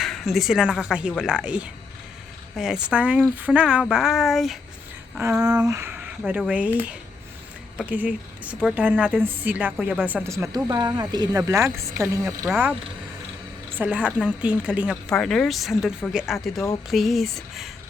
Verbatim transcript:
hindi sila nakakahiwalay. Kaya it's time for now. Bye! Uh, by the way, pag-supportahan natin sila Kuya Bal Santos Matubang, Ate Inna Vlogs, Kalingap Rob, sa lahat ng team Kalingap Partners, and don't forget Ate Doll, please